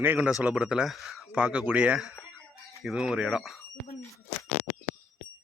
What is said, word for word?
கங்கை கொண்ட சோழபுரத்தில் பார்க்கக்கூடிய இதுவும் ஒரு இடம்.